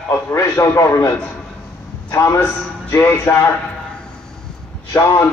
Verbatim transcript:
of the provisional government, Thomas J. Clark, Sean